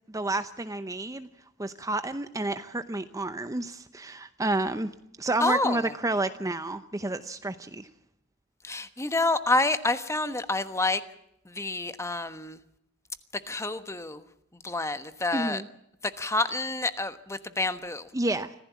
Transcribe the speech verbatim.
the last thing I made was cotton, and it hurt my arms. Um, so I'm oh. working with acrylic now because it's stretchy. You know, I, I found that I like the um, the Kobu blend, the mm-hmm. the cotton uh, with the bamboo. Yeah.